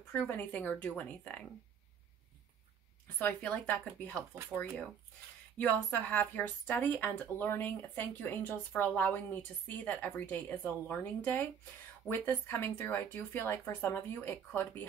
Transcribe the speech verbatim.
prove anything or do anything. So I feel like that could be helpful for you. You also have here study and learning. Thank you, angels, for allowing me to see that every day is a learning day. With this coming through, I do feel like for some of you, it could be